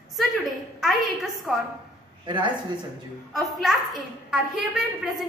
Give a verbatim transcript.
So today I, Ekaz Kaur and I, Sanju of Class eight are hereby representing